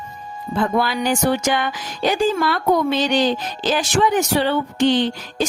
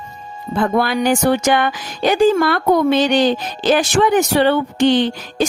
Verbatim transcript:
भगवान ने सोचा, यदि माँ को मेरे ऐश्वर्य स्वरूप की